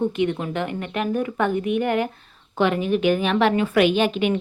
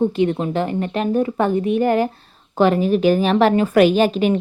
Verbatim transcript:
Cook ചെയ്ത് കൊണ്ടോ എന്നിട്ടാണ് ഒരു പകുതിയിൽ വരെ കുറഞ്ഞ് കിട്ടിയത്. ഞാൻ പറഞ്ഞു ഫ്രൈ ആക്കിയിട്ട് എനിക്ക്